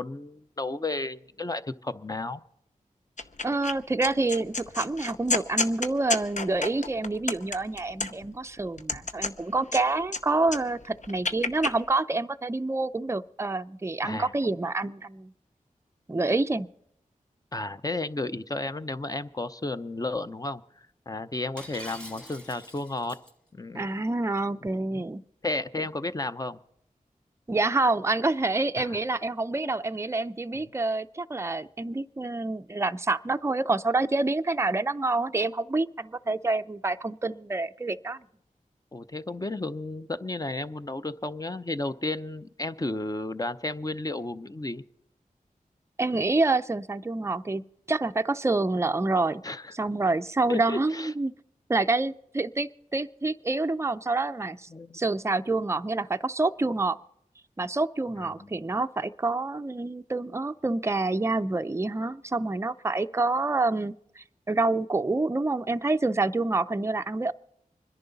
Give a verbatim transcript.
Nấu về những cái loại thực phẩm nào? Ờ, thiệt ra thì thực phẩm nào cũng được, anh cứ, ơ, gợi ý cho em đi. Ví dụ như ở nhà em thì em có sườn nè, xong em cũng có cá, có, ơ, thịt này kia, nếu mà hổng có thì em có thể đi mua cũng được. Ờ, thì anh có À. cái gì mà anh anh gợi ý cho em. À, thế thì anh gợi ý cho em á, nếu mà em có sườn lợn, đúng không? Á, thì em có thể làm món sườn xào chua ngọt. Ừm. À, ô kê. Thế thế em có biết làm không? Dạ hông, anh có thể em nghĩ là em hổng biết đâu, em nghĩ là em chỉ biết, ơ, chắc là em biết, ơ, làm sạch nó thôi á, còn sau đó chế biến thế nào để nó ngon á thì em hổng biết, anh có thể cho em vài thông tin về cái việc đó? Ồ, thế không biết hướng dẫn như này em có nấu được không nhá? Thì đầu tiên em thử đoán xem nguyên liệu gồm những gì? Em nghĩ, ơ, sườn xào chua ngọt thì chắc là phải có sườn lợn rồi, xong rồi sau đó là cái thiết tiết tiết thiết yếu, đúng hông? Sau đó là s Ừm. sườn xào chua ngọt nghĩa là phải có sốt chua ngọt, mà sốt chua ngọt Ừm. thì nó phải có, ưm, tương ớt, tương cà, gia vị hả? Xong rồi nó phải có, ưm, rau củ, đúng hông? Em thấy sườn xào chua ngọt hình như là ăn với